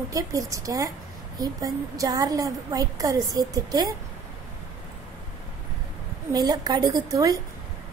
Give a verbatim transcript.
போட்டு பிரிச்சிட்டேன். இப்போ ஜாரில் ஒயிட் கரு சேர்த்துட்டு மிள கடுகுத்தூள்,